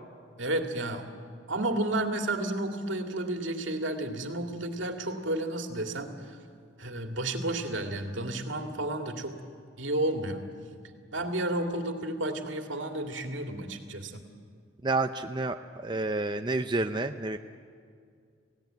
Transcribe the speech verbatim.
Evet ya, ama bunlar mesela bizim okulda yapılabilecek şeyler değil. Bizim okuldakiler çok böyle, nasıl desem, e, başıboş ilerleyen, danışman falan da çok iyi olmuyor. Ben bir ara okulda kulüp açmayı falan da düşünüyordum açıkçası. Ne aç ne e, ne üzerine ne